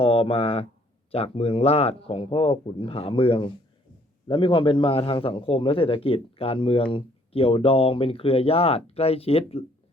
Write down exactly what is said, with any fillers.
พอมาจากเมืองราชของพ่อขุนผาเมืองและมีความเป็นมาทางสังคมและเศรษฐกิจการเมืองเกี่ยวดองเป็นเครือญาติใกล้ชิด